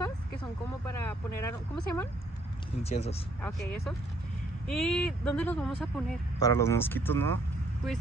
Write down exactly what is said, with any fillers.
que son como para poner, ¿cómo se llaman? Inciensos. Ok, eso. ¿Y dónde los vamos a poner? Para los mosquitos, ¿no? Pues